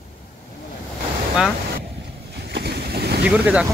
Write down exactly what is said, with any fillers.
মা কি করে দেখো